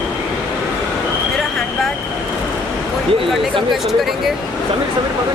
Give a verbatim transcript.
मेरा हैंडबैग कोई पकड़ने का कष्ट करेंगे।